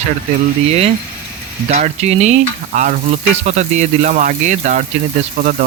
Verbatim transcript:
সরষের তেল দিয়ে দারচিনি আর হলো তেজপাতা দিয়ে দিলাম আগে। দারচিনি তেজপাতা